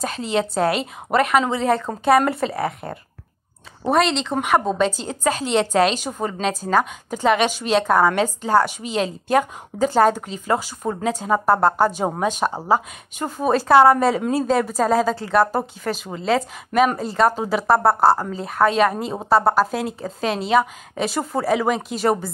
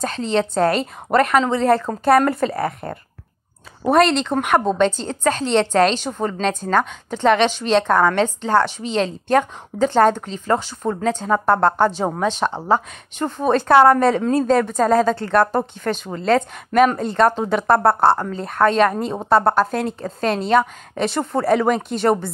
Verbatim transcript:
التحليه تاعي وريحه نوريها لكم كامل في الاخر. وهاي ليكم حبوباتي التحليه تاعي. شوفوا البنات هنا درت لها غير شويه كراميل، زدت لها شويه ليبيغ ودرت لها هذوك لي فلوغ. شوفوا البنات هنا الطبقات جاو ما شاء الله. شوفوا الكراميل منين ذابت على هذاك الكاطو كيفاش ولات، مام الكاطو درت طبقه مليحه يعني وطبقه ثاني الثانيه. شوفوا الالوان كي جاو